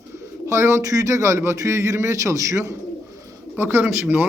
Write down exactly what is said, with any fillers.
Hayvan tüyde galiba. Tüye girmeye çalışıyor. Bakarım şimdi ona.